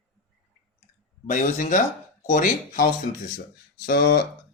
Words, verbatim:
by using a Cori house synthesis. So